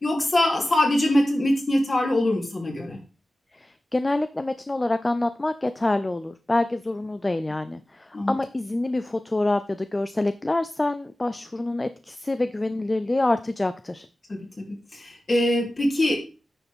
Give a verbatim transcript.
Yoksa sadece metin metin yeterli olur mu sana göre? Genellikle metin olarak anlatmak yeterli olur. Belki zorunlu değil yani. Ama Anladım. izinli bir fotoğraf ya da görsel eklersen başvurunun etkisi ve güvenilirliği artacaktır. Tabii, tabii. Eee, peki